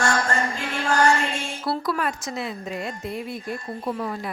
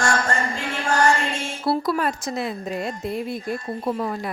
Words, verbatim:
ಕುಂಕುಮಾರ್ಚನೆ ಅಂದ್ರೆ ದೇವಿಗೆ ಕುಂಕುಮವನ್ನ